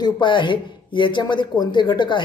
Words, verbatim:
उपाय आहे, याच्यामध्ये कोणते घटक आहेत